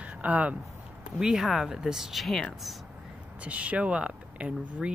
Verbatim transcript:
Um, we have this chance to show up and read